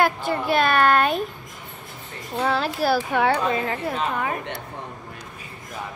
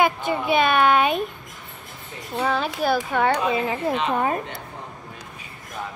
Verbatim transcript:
Tractor guy. We're on a go-kart. We're in our go-kart.